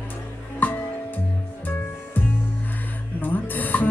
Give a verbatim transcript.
(no speech)